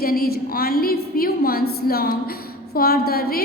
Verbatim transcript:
is only few months long. For the rest